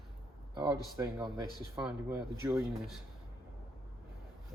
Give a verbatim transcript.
The hardest thing on this is finding where the join is.